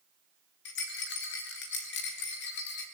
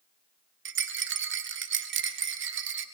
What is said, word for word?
(no speech)